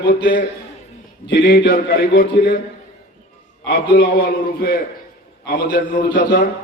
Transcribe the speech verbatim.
মধ্যে যিনি এটার কারিগর ছিলেন আব্দুল আওয়াল ওরফে আমাদের নুর চাচা।